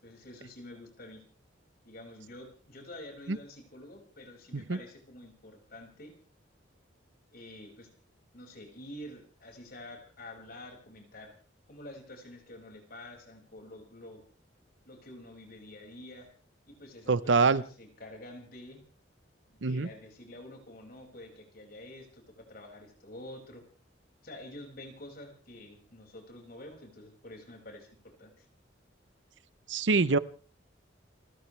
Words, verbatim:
Entonces eso sí me gustaría. Digamos, yo, yo todavía no he ido al psicólogo, pero sí me parece como importante, eh, pues, no sé, ir, así sea, a hablar, comentar como las situaciones que a uno le pasan, con lo, lo, lo que uno vive día a día, y pues esas personas Total. se encargan de, de Ujú. decirle a uno como no, puede que aquí haya esto, toca trabajar esto otro. O sea, ellos ven cosas que nosotros no vemos, entonces por eso me parece importante. Sí, yo